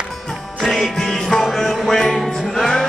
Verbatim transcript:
Take these broken wings and learn